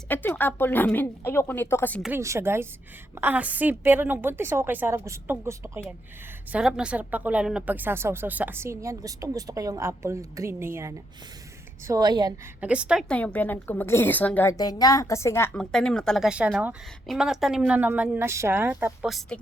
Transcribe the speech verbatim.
Ito yung apple namin. Ayoko nito kasi green siya, guys. Maasim. Pero nung buntis ako kay Sarah, gustong gusto ko yan. Sarap na sarap ako, lalo na pagsasawsaw sa asin yan. Gustong gusto ko yung apple green na yan. So, ayan. Nag-start na yung biyanan ko maglinis ng garden niya. Kasi nga, magtanim na talaga siya, no? May mga tanim na naman na siya. Tapos,